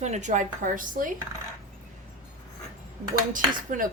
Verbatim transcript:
A dried parsley, one teaspoon of